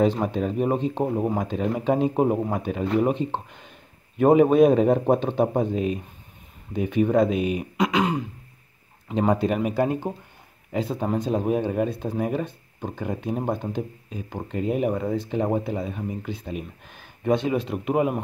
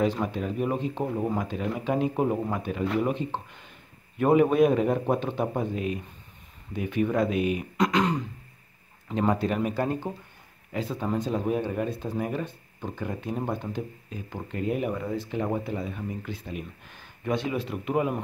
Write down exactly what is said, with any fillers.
es material biológico, luego material mecánico, luego material biológico. Yo le voy a agregar cuatro tapas de, de fibra de, de material mecánico. Estas también se las voy a agregar, estas negras, porque retienen bastante eh, porquería y la verdad es que el agua te la deja bien cristalina. Yo así lo estructuro, a lo mejor